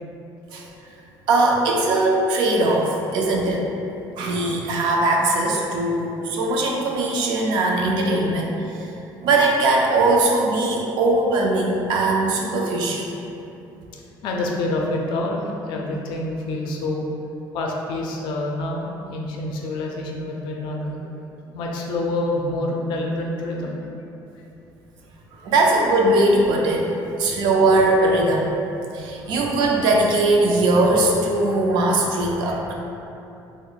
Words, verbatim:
Uh, it's a trade off, isn't it? We have access to so much information and entertainment, but it can also be overwhelming and superficial. And the speed of it all, everything feels so fast paced uh, now. Ancient civilization were built on a much slower, more deliberate rhythm. That's a good way to put it. Slower rhythm. You could dedicate years to mastering a